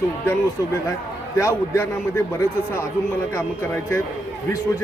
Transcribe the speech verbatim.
उद्यान वसवलेलं आहे. त्या उद्यानामध्ये बरेच असं अजून मला कामं करायचे आहेत. विश्व